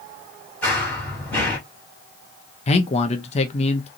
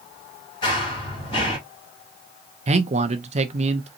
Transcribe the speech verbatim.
Hank wanted to take me in